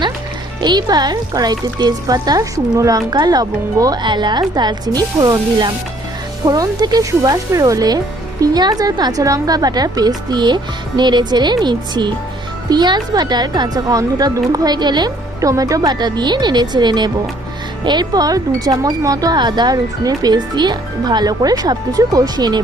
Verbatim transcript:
এইবার কড়াইতে তেজপাতা, শুকনো লঙ্কা, লবঙ্গ, এলাচ, দারচিনি ফোড়ন দিলাম। ফোড়ন থেকে সুবাস বেরোলে পেঁয়াজ আর কাঁচা লঙ্কা বাটার পেস্ট দিয়ে নেড়ে চেড়ে নিচ্ছি। পেঁয়াজ বাটার কাঁচা গন্ধটা দূর হয়ে গেলে টমেটো বাটা দিয়ে নেড়ে চেড়ে নেব। এরপর দু চামচ মতো আদা রসুনের পেস্ট দিয়ে ভালো করে সব কিছু কষিয়ে নেব।